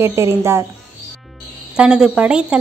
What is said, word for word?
கேட்டறிந்தார். தனது படை